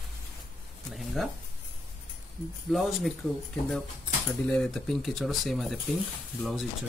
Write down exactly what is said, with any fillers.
Lehenga. Blouse మీకు కింద కడ్డీలు ఏదైతే పింక్ ఇచ్చాడో సేమ్ అదే పింక్ బ్లౌజ్ ఇచ్చాడు.